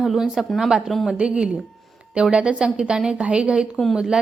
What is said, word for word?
हलवून सपना बाथरूममध्ये गेली. तेवढ्यातच अंकिताने घाईघाईत कुमुदला